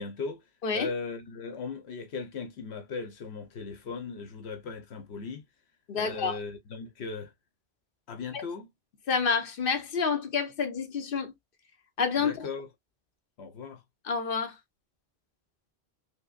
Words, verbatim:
Bientôt, Ouais. heu, on il y a quelqu'un qui m'appelle sur mon téléphone, je voudrais pas être impoli, D'accord. heu, donc heu, à bientôt. Ça marche. Merci en tout cas pour cette discussion. À bientôt. D'accord, au revoir. Au revoir.